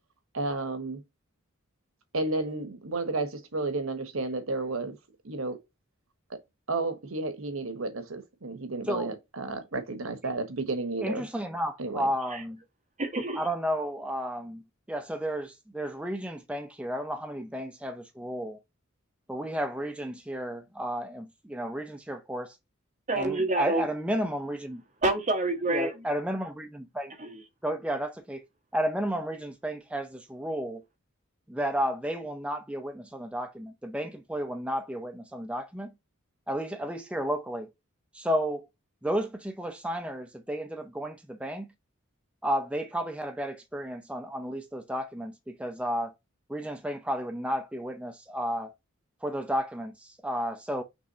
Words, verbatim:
Um, and then one of the guys just really didn't understand that there was, you know, uh, oh, he he needed witnesses, and he didn't so, really uh, recognize that at the beginning either. Interestingly enough, anyway. um, I don't know. Um, yeah, so there's there's Regions Bank here. I don't know how many banks have this rule, but we have Regions here, uh, and you know, Regions here, of course. And at, at a minimum, Region. I'm sorry, Greg. Yeah, at a minimum, Regions Bank. Go, yeah, that's okay. At a minimum, Regions Bank has this rule that uh, they will not be a witness on the document. The bank employee will not be a witness on the document, at least at least here locally. So those particular signers, if they ended up going to the bank, uh, they probably had a bad experience on, on at least those documents, because uh, Regions Bank probably would not be a witness uh, for those documents. Uh, so